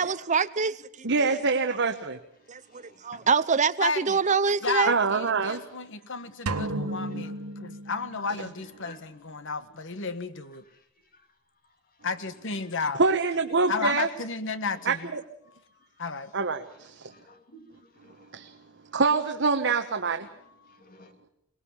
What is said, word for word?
I was sparked this? Yeah, it's the anniversary. Oh, so that's why she doing all this today? Uh-huh. This one and coming to the other one one minute. Because I don't know why your displays ain't going off, but it let me do it. I just pinged y'all. Put it in the group, guys. I put it in there now to you. All right. All right. Close this room now, somebody.